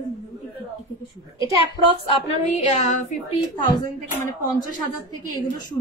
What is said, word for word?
এটা অ্যাপ্রক্স আপনার ওই ফিফটি থাউজেন্ড থেকে মানে পঞ্চাশ হাজার থেকে এগুলো শুরু।